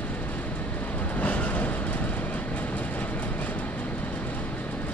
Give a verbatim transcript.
(no speech)